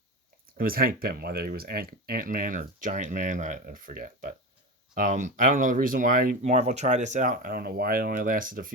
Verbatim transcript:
It was Hank Pym, whether he was Ant- Ant-Man or Giant Man, I, I forget. But um, I don't know the reason why Marvel tried this out. I don't know why it only lasted a few